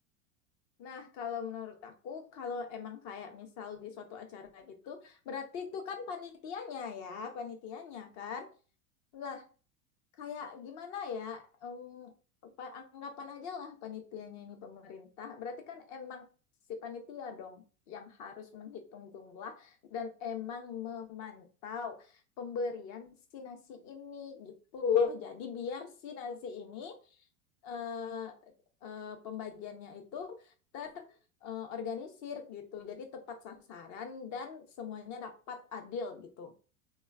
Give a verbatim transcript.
Nah, kalau menurut aku, kalau emang kayak misal di suatu acara kayak gitu, berarti itu kan panitianya ya, panitianya kan. Nah, kayak gimana ya? em, apa, anggapan aja lah panitianya ini pemerintah. Berarti kan emang si panitia dong yang harus menghitung jumlah dan emang memantau pemberian si nasi ini gitu loh. Jadi biar si nasi ini eh, eh, pembagiannya itu terorganisir gitu. Jadi tepat sasaran dan semuanya dapat adil gitu.